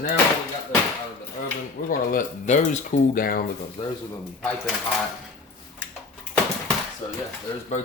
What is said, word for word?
Now we got those out of the oven. We're going to let those cool down because those are going to be piping hot. So yeah, there's both.